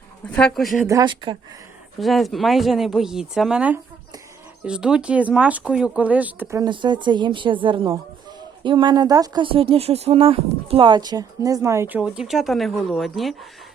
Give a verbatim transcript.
Також Дашка вже майже не боїться мене. Ждуть з Машкою, коли ж принесеться їм ще зерно. І в мене Дашка сьогодні щось вона плаче. Не знаю чого. Дівчата не голодні.